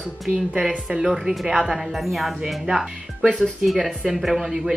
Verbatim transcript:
su Pinterest e l'ho ricreata nella mia agenda. Questo sticker è sempre uno di quelli